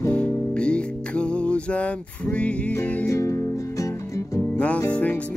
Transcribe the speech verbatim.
because I'm free. Nothing's